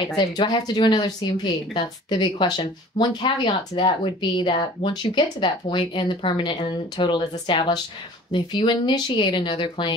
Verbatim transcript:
So do I have to do another C M P? That's the big question. One caveat to that would be that once you get to that point and the permanent and total is established, if you initiate another claim,